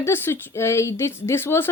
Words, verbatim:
The uh, this this was